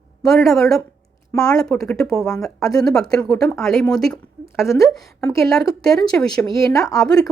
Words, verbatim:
வருட வருடம் மாலை போட்டுக்கிட்டு போவாங்க. அது வந்து பக்தர்கள் கூட்டம் அலைமோதி, அது வந்து நமக்கு எல்லாருக்கும் தெரிஞ்ச விஷயம். ஏன்னா அவருக்கு